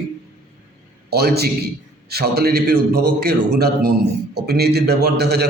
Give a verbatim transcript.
অলচিকি। সাঁওতালি লিপির উদ্ভাবককে রঘুনাথ মুর্মু। অপিনীতির ব্যবহার দেখা যাক